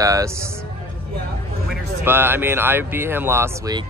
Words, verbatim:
Yes. But I mean, I beat him last week.